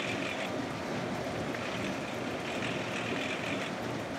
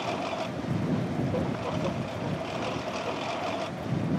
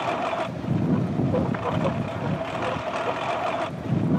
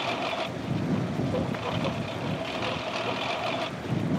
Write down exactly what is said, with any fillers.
(no speech)